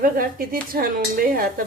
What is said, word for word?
बघा किती छान ओंबे. आता